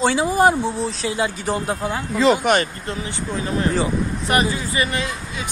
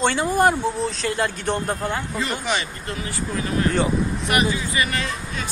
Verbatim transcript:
Oynama var mı bu şeyler gidonda falan? Yok, hayır, gidonda hiçbir oynama yok. Yok. Sadece üzerine